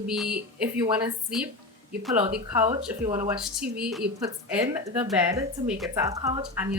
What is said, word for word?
Be if you want to sleep, you pull out the couch. If you want to watch T V, you put in the bed to make it to a couch, and you